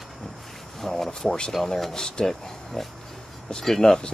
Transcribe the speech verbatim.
I don't want to force it on there on the stick. That's good enough. It's